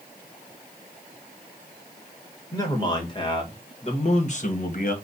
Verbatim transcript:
Never mind, Tab. The moon soon will be